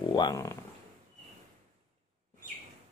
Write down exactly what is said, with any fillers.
uang.